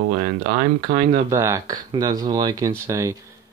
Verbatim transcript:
And I'm kinda back, that's all I can say.